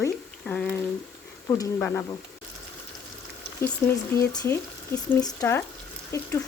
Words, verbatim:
ওই পুডিং বানাবো। কিশমিশ দিয়েছি, কিশমিশটা একটু